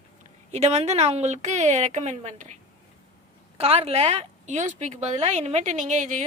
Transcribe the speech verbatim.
இதை வந்து நான் உங்களுக்கு ரெக்கமெண்ட் பண்ணுறேன். காரில் யூஎஸ்பிக்கு பதிலாக இனிமேட்டு நீங்கள் இதை